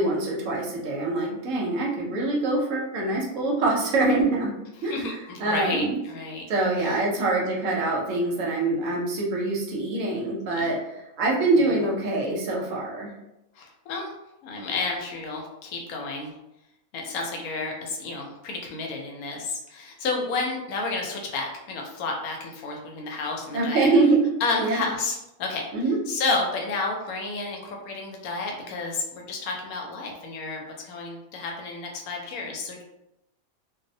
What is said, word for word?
once or twice a day. I'm like, "Dang, I could really go for a nice bowl of pasta right now." Right, Um, right. so yeah, it's hard to cut out things that I'm I'm super used to eating, but I've been doing okay so far. Well, I'm I'm sure you'll keep going. And it sounds like you're, s you know, pretty committed in this. So when now we're gonna switch back. We're gonna flop back and forth between the house and the diet. Okay. Um, Yeah. house. Okay. Mhm. So, but now bringing in incorporating the diet because we're just talking about life and your what's going to happen in the next five years. So